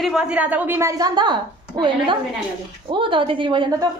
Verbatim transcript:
बसिरहेको छ ऊ बिमारी छ नि त ऊ हेर्नु त ऊ त त्यसरी बस्यो नि त